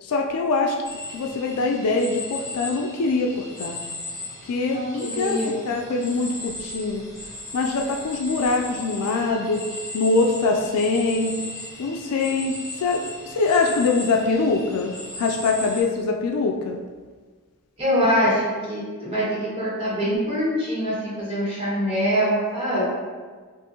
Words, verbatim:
Só que eu acho que você vai dar a ideia de cortar. Eu não queria cortar, porque eu não quero ficar com ele muito curtinho. Mas já está com os buracos de um lado, no outro está sem. Não sei. Você, você acha que podemos usar peruca? Raspar a cabeça e usar peruca? Eu acho que tu vai ter que cortar bem curtinho, assim, fazer um Chanel, sabe?